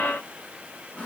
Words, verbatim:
(no speech)